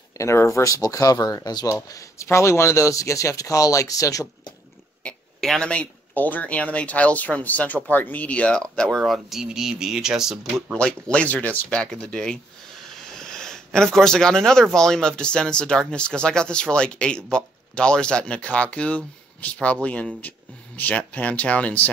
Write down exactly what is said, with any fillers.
and a reversible cover as well. It's probably one of those, I guess you have to call, like, Central anime, older anime titles from Central Park Media that were on D V D, V H S, and Laserdisc back in the day. And, of course, I got another volume of Descendants of Darkness, because I got this for, like, eight dollars at Nakaku, which is probably in Japantown in San